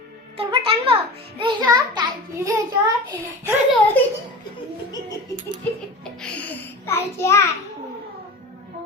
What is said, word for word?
তোর টানবো এসব টাইপি দেছো তাই